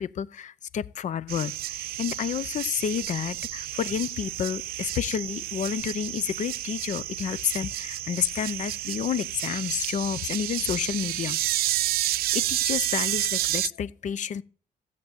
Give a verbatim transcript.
people step forward. And I also say that for young people, especially, volunteering is a great teacher. It helps them understand life beyond exams, jobs, and even social media. It teaches values like respect, patience,